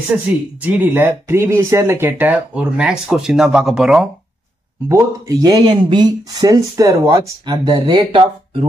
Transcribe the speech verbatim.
S S C G D ல previous yearல கேட்ட ஒரு max question தான் பார்க்க போறோம். Both A and B sells their watch at the rate of